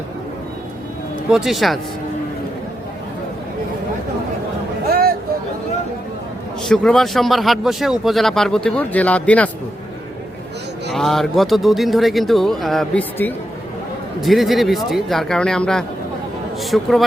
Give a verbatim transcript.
পঁচিশ আজ শুক্রবার সোমবার হাট বসে উপজেলা পার্বতীপুর, জেলা দিনাজপুর। আর গত দুদিন ধরে কিন্তু বৃষ্টি, ঝিরিঝিরি বৃষ্টি, যার কারণে আমরা শুক্রবার